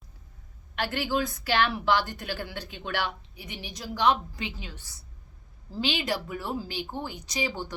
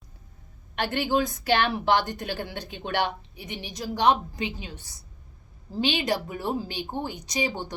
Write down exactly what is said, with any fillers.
AgriGold scam బాధితులందరికీ కూడా ఇది నిజంగా బిగ్ న్యూస్. మీ డబ్బులు మీకు ఇచ్చేయబోతుంది.